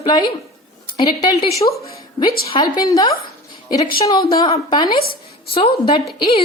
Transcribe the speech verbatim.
supply erectile tissue which help in the erection of the penis. So that is